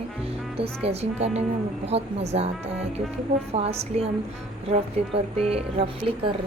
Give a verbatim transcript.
तो स्केचिंग करने में हमें बहुत मज़ा आता है, क्योंकि वो फास्टली हम रफ पेपर पे रफली कर